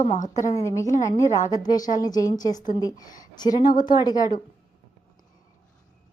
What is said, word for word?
మహత్తరమైనది, మిగిలిన అన్ని రాగద్వేషాలని జయించేస్తుంది. చిరునవ్వుతో అడిగాడు,